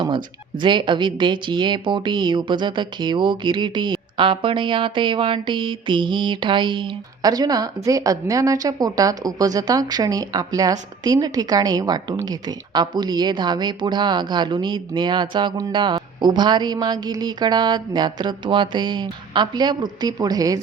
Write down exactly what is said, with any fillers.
समज. जे अविद्येची पोटी उपजत खेवो किरीटी आपण या ते वांटी तीही ठाई. अर्जुना, जे अज्ञानाच्या पोटात उपजता क्षणी आपल्यास तीन ठिकाणी वाटून घेते. आपुलिये धावे पुढा घालुनी ज्ञेयाचा गुंडा उभारी मागिली कडा ज्ञातृत्वाते. आपल्या वृत्तीपुढे